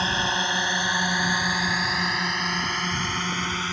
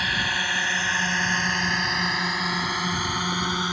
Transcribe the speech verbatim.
(no speech)